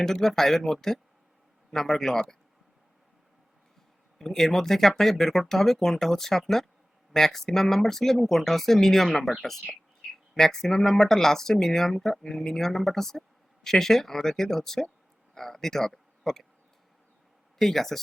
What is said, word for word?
Ten to the power five এর মধ্যে নাম্বারগুলো হবে এবং এর মধ্যে থেকে আপনাকে বের করতে হবে কোনটা হচ্ছে আপনার ম্যাক্সিমাম নাম্বার ছিল এবং কোনটা হচ্ছে মিনিমাম নাম্বারটা ছিল। ম্যাক্সিমাম নাম্বারটা লাস্টে, মিনিমামটা মিনিমাম নাম্বারটা হচ্ছে শেষে আমাদেরকে হচ্ছে দিতে হবে। ওকে, ঠিক আছে।